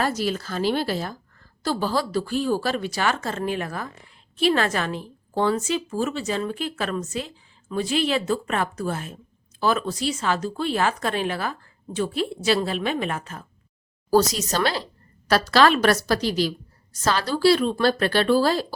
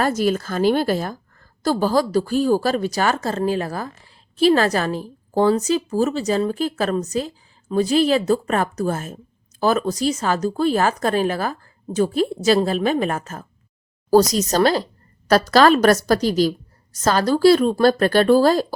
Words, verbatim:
Jail खाने में गया तो बहुत दुखी होकर विचार करने लगा कि न जाने कौन से पूर्व जन्म के कर्म से मुझे यह दुख प्राप्त हुआ है, और उसी साधु को याद करने लगा जो कि जंगल में मिला था। उसी समय तत्काल बृहस्पति देव साधु के रूप में प्रकट हो गए